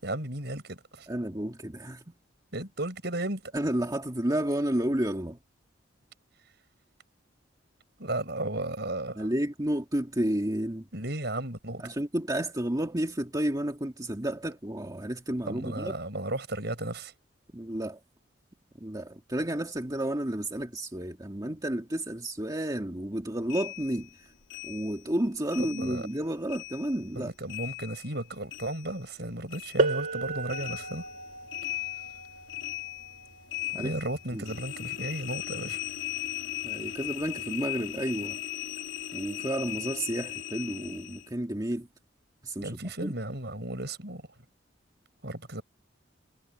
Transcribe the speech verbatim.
يا عم مين قال كده؟ انا بقول كده. انت قلت كده امتى؟ انا اللي حاطط اللعبة وانا اللي اقول يلا. لا لا هو. عليك نقطتين. ليه يا عم نقطة؟ عشان كنت عايز تغلطني. افرض طيب انا كنت صدقتك وعرفت طب ما المعلومة غلط. انا ما انا رحت رجعت نفسي. لا. لا، تراجع نفسك ده لو انا اللي بسألك السؤال، اما انت اللي بتسأل السؤال وبتغلطني وتقول سؤال طب ما انا الإجابة غلط كمان. انا لا. كان ممكن اسيبك غلطان بقى، بس يعني مرضتش، يعني قلت برضه نراجع نفسنا. ايه عليك الرباط من نقطتين. كازابلانكا مش جاي نقطة يا باشا؟ يعني كازابلانكا في المغرب أيوة، وفعلا مزار سياحي حلو ومكان جميل، بس مش كان في الأهرام. فيلم يا عم معمول اسمه حرب كازابلانكا.